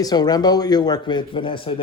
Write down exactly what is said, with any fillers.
So Rambo, you work with Vanessa.